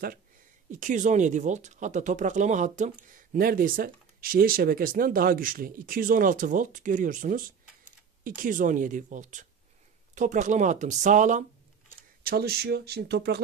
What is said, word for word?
miktar. iki yüz on yedi volt. Hatta topraklama hattım neredeyse şehir şebekesinden daha güçlü. iki yüz on altı volt görüyorsunuz. iki yüz on yedi volt. Topraklama hattım sağlam çalışıyor. Şimdi topraklama